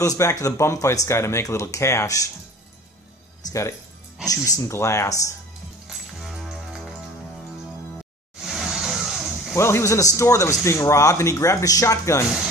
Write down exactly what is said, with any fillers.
Goes back to the bum fights guy to make a little cash. He's got to chew some glass. Well, he was in a store that was being robbed, and he grabbed a shotgun.